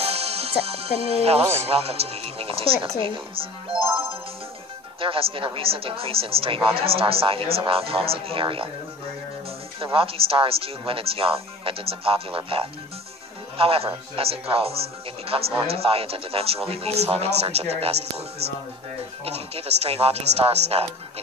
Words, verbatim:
The news. Hello and welcome to the evening edition of the news. There has been a recent increase in stray Rocky Star sightings around homes in the area. The Rocky Star is cute when it's young, and it's a popular pet. However, as it grows, it becomes more defiant and eventually leaves home in search of the best foods. If you give a stray Rocky Star a snack, it